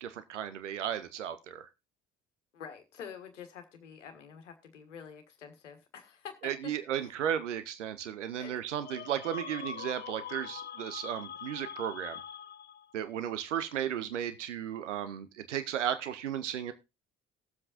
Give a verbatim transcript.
different kind of A I that's out there. Right, so it would just have to be I mean, it would have to be really extensive. Uh, ye incredibly extensive, and then there's something like, let me give you an example, like, there's this, um, music program that when it was first made, it was made to, um it takes a actual human singer